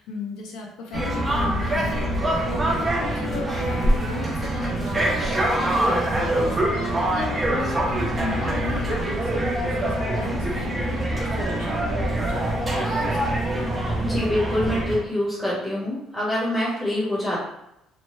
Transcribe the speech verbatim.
हुँ, जैसे आपका It's festival Mom Jessie! Look, Mom Jessie! It's showtime and the food time here at Soccer's जी, बिल्कुल मैं trick use करती हूँ। अगर मैं फ्री हो जाती